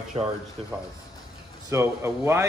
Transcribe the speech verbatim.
charge device. So a wide